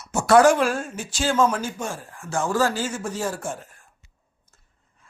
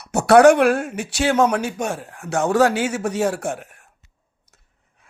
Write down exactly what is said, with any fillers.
அப்போ கடவுள் நிச்சயமாக மன்னிப்பார். அந்த அவர் தான் நீதிபதியாக இருக்கார்.